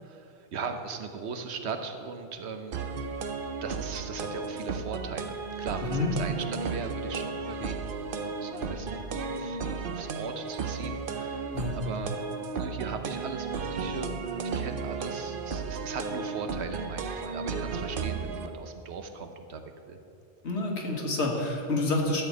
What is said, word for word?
Ja, ist 'ne große Stadt und, ähm, das ist das hat ja auch viele Vorteile. Klar, wenn's 'ne Mhm. Kleinstadt wäre, würde ich schon überlegen, so 'n festen Berufsort zu ziehen. Aber, ne, hier habe ich alles Mögliche, ich kenne alles. Es es es hat nur Vorteile in meinem Fall, aber ich kann's verstehen, wenn jemand aus'm Dorf kommt und da weg will. Na, okay, interessant. Und du sagtest